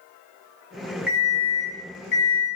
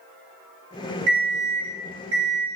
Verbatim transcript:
(no speech)